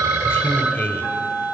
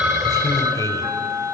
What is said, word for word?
two eighty.